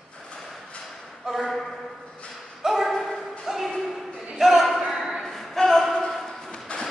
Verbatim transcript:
Over. Over.